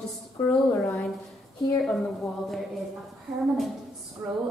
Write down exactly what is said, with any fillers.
to scroll around. Here on the wall there is a permanent scroll.